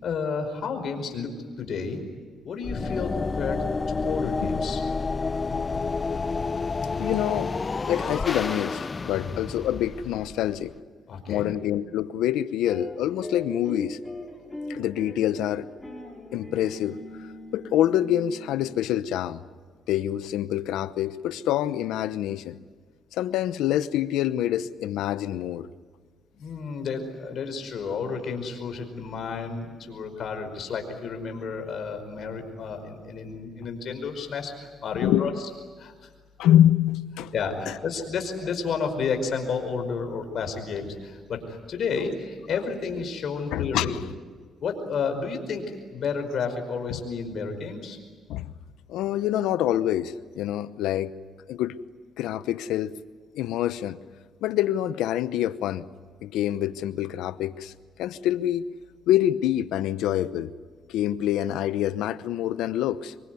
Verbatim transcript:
Uh, how games look today? What do you feel compared to older games? You know, like I feel amazed, but also a bit nostalgic. Okay. Modern games look very real, almost like movies. The details are impressive, but older games had a special charm. They used simple graphics but strong imagination. Sometimes less detail made us imagine more. Hmm, that, that is true. Older games forced the mind to work harder. Just like if you remember uh, Mario uh, in, in, in Nintendo S N E S, Mario Bros. Yeah, that's that's that's one of the example older or classic games. But today, everything is shown clearly. What uh, do you think? Better graphic always mean better games? Uh, you know, not always. You know, like a good graphics help immersion, but they do not guarantee a fun. A game with simple graphics can still be very deep and enjoyable. Gameplay and ideas matter more than looks.